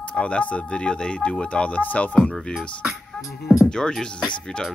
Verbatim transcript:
Oh, that's the video they do with all the cell phone reviews. Mm-hmm. George uses this a few times.